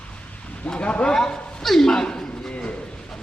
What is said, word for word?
ดีครับตีมา